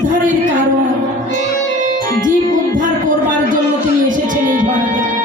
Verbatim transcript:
উদ্ধারের কারণ, জীব উদ্ধার করবার জন্য তিনি এসেছেন এই ধরাতে।